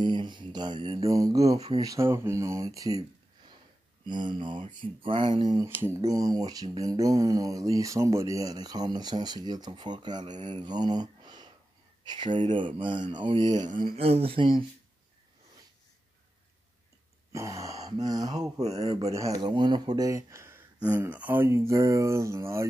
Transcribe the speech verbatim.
that you're doing good for yourself, you know, keep, you know, keep grinding, keep doing what you've been doing, or at least somebody had the common sense to get the fuck out of Arizona. Straight up, man. Oh, yeah, and another thing, oh, man, I hope everybody has a wonderful day, and all you girls and all you